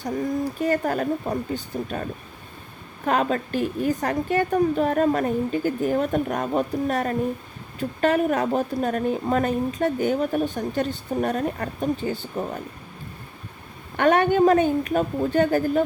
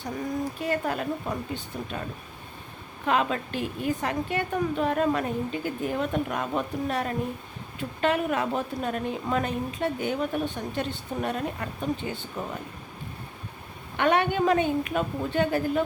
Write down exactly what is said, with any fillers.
సంకేతాలను పంపిస్తుంటాడు. కాబట్టి ఈ సంకేతం ద్వారా మన ఇంటికి దేవతలు రాబోతున్నారని, చుట్టాలు రాబోతున్నారని, మన ఇంట్లో దేవతలు సంచరిస్తున్నారని అర్థం చేసుకోవాలి. అలాగే మన ఇంట్లో పూజా గదిలో